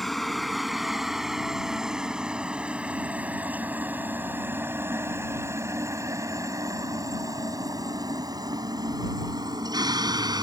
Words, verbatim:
(no speech)